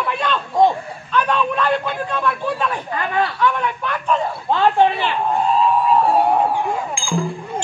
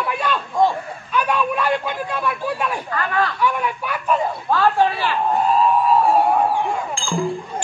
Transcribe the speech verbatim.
ஐயா ஓ அதான் உலாவி கொண்டிருக்காம கூந்தலை அவளை பார்த்தது பார்த்த உடனே